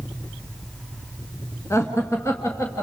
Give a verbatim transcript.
(no speech)